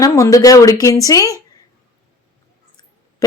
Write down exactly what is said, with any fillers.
ముందుగా ఉడికించి